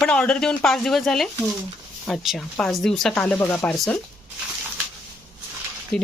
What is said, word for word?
पण ऑर्डर देऊन पाच दिवस झाले. अच्छा, पाच दिवसात आलं बघा पार्सल.